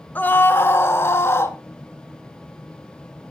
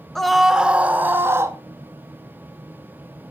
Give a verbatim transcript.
(no speech)